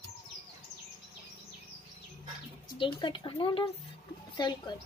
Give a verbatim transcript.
Then cut another circle.